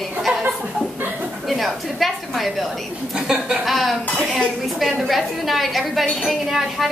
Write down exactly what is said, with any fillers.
as, you know, to the best of my ability. Um, and we spend the rest of the night, everybody hanging out, having